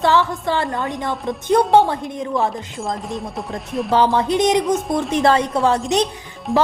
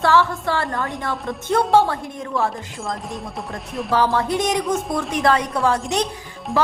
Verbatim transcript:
ಸಾಹಸ ನಾಡಿನ ಪ್ರತಿಯೊಬ್ಬ ಮಹಿಳೆಯರು ಆದರ್ಶವಾಗಿದೆ ಮತ್ತು ಪ್ರತಿಯೊಬ್ಬ ಮಹಿಳೆಯರಿಗೂ ಸ್ಫೂರ್ತಿದಾಯಕವಾಗಿದೆ.